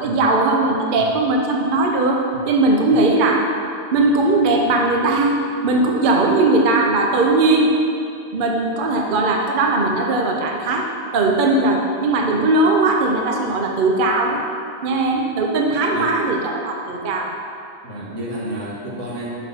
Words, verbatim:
giàu hơn mình, đẹp hơn mình sao mình nói được. Nên mình cũng nghĩ là mình cũng đẹp bằng người ta, mình cũng giỏi như người ta, và tự nhiên mình có thể gọi là cái đó là mình đã rơi vào trạng thái tự tin rồi. Nhưng mà đừng có lớn quá thì người ta sẽ gọi là tự cao nha em. Tự tin thái quá thì trở thành tự cao. Như thằng của con em